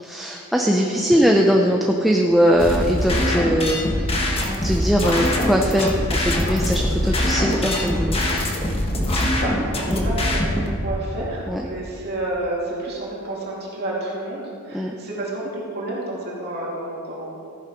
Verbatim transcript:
Ah, c'est difficile, heu, d'être dans une entreprise où, heu, ils doivent te te dire, heu, «quoi faire» entre guillemets, sachant que toi tu sais faire ton boulot. On peut pas te dire quoi faire, Ouais. mais c'est, heu, c'est plus en fait penser un petit peu à tout le monde. Mmh. C'est parce qu'en fait le problème dans cette dans dans dans